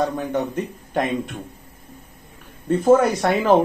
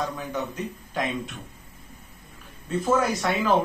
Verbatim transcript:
requirement of the time too. Before I sign out,